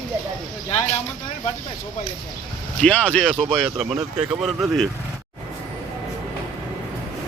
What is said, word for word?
ક્યાં છે શોભાયાત્રા? મને કઈ ખબર જ નથી.